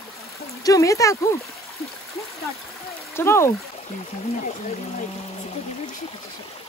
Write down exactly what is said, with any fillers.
Chưa mấy ta cũng. Cho đâu?